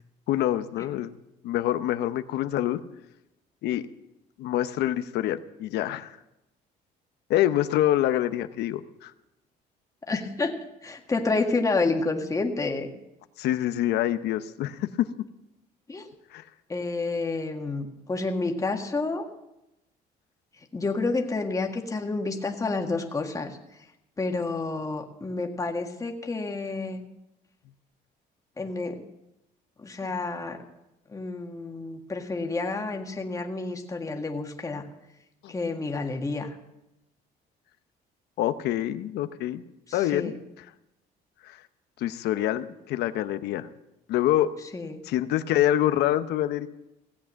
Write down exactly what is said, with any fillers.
Who knows, ¿no? Mejor, mejor me curo en salud y muestro el historial y ya. Eh, muestro la galería, ¿qué digo? Te ha traicionado el inconsciente. Sí, sí, sí, ay, Dios. Eh, pues en mi caso, yo creo que tendría que echarle un vistazo a las dos cosas, pero me parece que, en e- o sea, mm, preferiría enseñar mi historial de búsqueda que mi galería. Ok, ok, está bien. Sí, Tu historial que la galería. Luego, sí. ¿sientes que hay algo raro en tu galería?